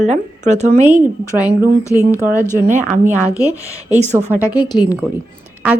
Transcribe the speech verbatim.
প্রথমেই drawing room clean করার জন্য আমি আগে এই সোফাটাকে ক্লিন করি। আগে